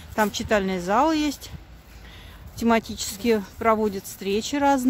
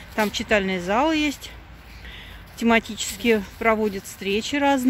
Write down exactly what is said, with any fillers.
Там читальный зал есть. Тематически проводят встречи разные.